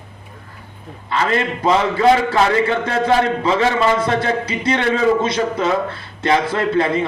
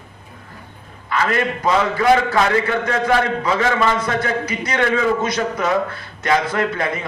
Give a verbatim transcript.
आणि बगर कार्यकर्त्याचा आणि बगर माणसाच्या किती रेल्वे रोखू शकतं त्याचं प्लॅनिंग